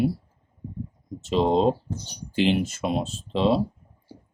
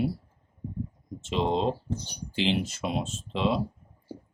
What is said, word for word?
যোগ তিন সমস্ত